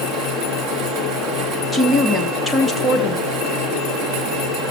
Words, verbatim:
She knew him, turned toward him.